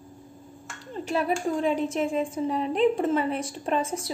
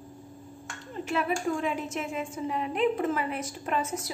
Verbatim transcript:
ఇట్లాగా two ready చేసేస్తున్నానండి. ఇప్పుడు మన నెక్స్ట్ ప్రాసెస్